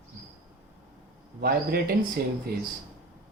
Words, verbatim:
Vibrate in same phase.